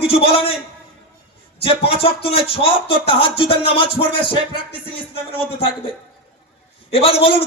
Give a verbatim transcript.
কিছু বলা নেই যে পাঁচ ওয়াক্ত নয় ছ ওয়াক্ত তাহাজ্জুদের নামাজ পড়বে, সে প্র্যাকটিসিং ইসলামের মধ্যে থাকবে। এবার বলুন